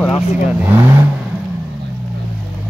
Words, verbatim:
rafting anni.